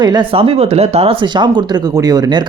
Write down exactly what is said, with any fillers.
சமீபத்தில் தராசு ஷாம் கொடுத்திருக்கக்கூடிய ஒரு நேர்காணல்